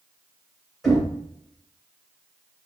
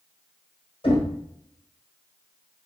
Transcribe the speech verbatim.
(no speech)